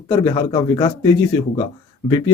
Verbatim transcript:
उत्तर बिहार का विकास तेजी से होगा। बीपीएस